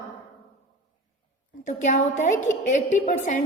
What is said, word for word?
तो क्या होता है कि अस्सी परसेंट